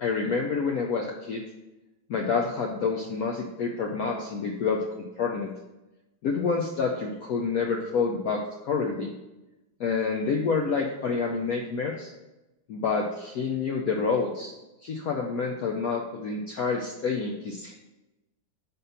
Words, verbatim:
I remember when I was a kid, my dad had those massive paper maps in the glove compartment, the ones that you could never fold back correctly, and they were like origami nightmares, but he knew the roads. He had a mental map of the entire state in his